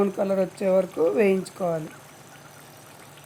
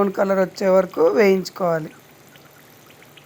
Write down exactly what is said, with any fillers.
Brown colour వచ్చే వరకు వేయించుకోవాలి.